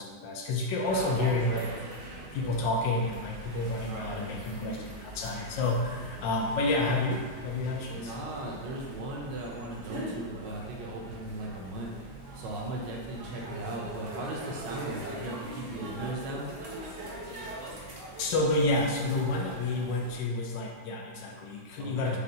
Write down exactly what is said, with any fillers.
best, because you can also hear like people talking and like people running around and making noise outside. So, um, but yeah, have you have you had shows? Nah, there's one that I want to go to, but I think it opens in like a month, so I'm gonna definitely check it out. But how does the sound like? Do you keep your windows down? So the yeah, so the one that we went to was like yeah, exactly. You gotta